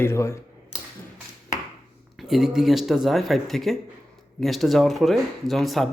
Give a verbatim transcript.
বের হয়। এদিক দিয়ে গ্যাসটা যায় ফাইভ থেকে, গ্যাসটা যাওয়ার পরে যখন